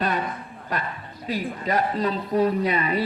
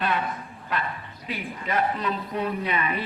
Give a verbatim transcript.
bapak tidak mempunyai